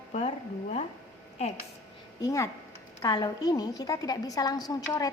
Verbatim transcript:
per dua X. Ingat, kalau ini kita tidak bisa langsung coret